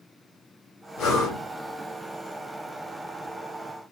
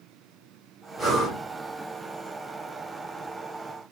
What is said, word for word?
(no speech)